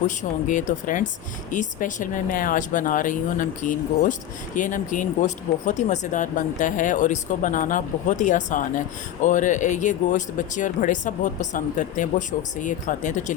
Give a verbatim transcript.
खुश होंगे। तो फ्रेंड्स, इस स्पेशल में मैं आज बना रही हूँ नमकीन गोश्त। ये नमकीन गोश्त बहुत ही मज़ेदार बनता है और इसको बनाना बहुत ही आसान है और ये गोश्त बच्चे और बड़े सब बहुत पसंद करते हैं, बहुत शौक़ से ये खाते हैं। तो